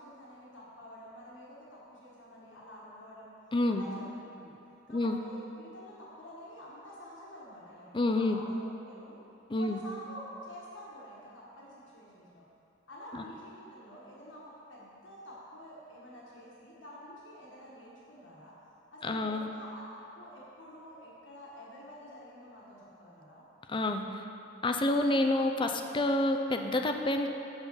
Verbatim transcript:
అనేది తప్పవ్వడం, మనం ఏదో ఒక తప్పు చేశామని అలా అనుకోవడం హ్మ్. అలా జరుగుతుంది. హ్మ్. కాకపోతే జీవితంలో తప్పులనేవి అంత సహజమనమాట. ఎవరు హ్మ్. హ్మ్. కాదనుకోలేము. హ్మ్. కొన్నిసార్లు చేస్తాం గూడా ఇంక తప్పని సిట్యుయేషన్స్‌లో. అలా ఆ! మీ జీవితంలో ఏదైనా ఒక పెద్ద తప్పు ఏమైనా చేసి దాని నుంచి ఏదైనా నేర్చుకున్నారా? అసలు ఆ! నిజంగా ఆ తప్పు ఎప్పుడు, ఎక్కడ, ఎవరి వల్ల జరిగిందో మాతో చెప్పగలరా? ఆ! అసలు నేను ఫస్ట్ పెద్ద తప్పేం